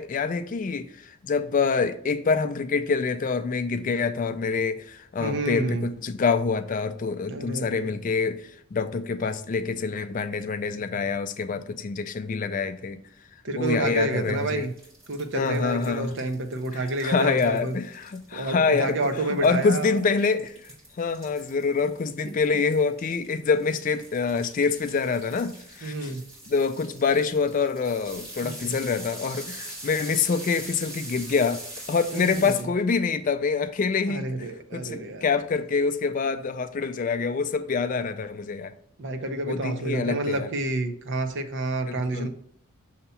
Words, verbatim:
याद है कि जब अ, एक बार हम क्रिकेट खेल रहे थे और मैं गिर गया था और मेरे अ, पैर पे हम्म। कुछ घाव हुआ था, और तु, तुम अरे। सारे मिलके डॉक्टर के पास लेके चले, बैंडेज वैंडेज लगाया, उसके बाद कुछ इंजेक्शन भी लगाए थे। तेरे को वो तो या, उठा के ले याद गया आ था रहा ना है मुझे। भाई। तू तो हाँ चलने हाँ लायक नहीं था उस हाँ। टाइम पे, तेरे को उठा के ले गया था हाँ मैं, तेरे को। यार। और हाँ उठा यार। के ऑटो में और कुछ बिठाया। दिन पहले, हाँ हाँ जरूर, और कुछ दिन पहले ये हुआ कि जब मैं स्टेज स्टेज पे जा रहा था ना, हम्म। तो कुछ बारिश हुआ था और अ, थोड़ा फिसल रहा था, और मैं मिस होके फिसल के गिर गया। और मेरे पास कोई भी नहीं था, मैं अकेले ही अरे रे, कुछ अरे रे यार। कैब करके उसके बाद हॉस्पिटल चला गया। वो सब याद आ रहा था मुझे यार। भाई कभी कभी वो तो दिन आंसू आ ही जाते हैं, अलग थे मतलब यार। कि कहाँ से कहाँ बिल्कुल। ट्रांजिशन